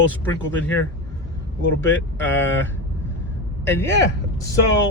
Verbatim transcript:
sprinkled in here a little bit. Uh, and yeah, so